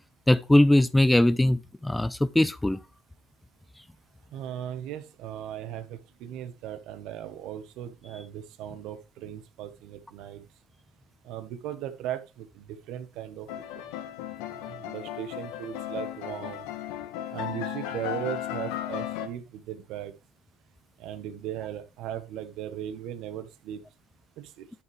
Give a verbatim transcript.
The cool breeze make everything uh, so peaceful. Uh, yes, uh, I have experienced that, and I have also had the sound of trains passing at nights uh, because the tracks make a different kind of echo. And the station feels like warm, and you see travelers have uh, sleep with their bags, and if they have, have like the railway never sleeps, it's, it's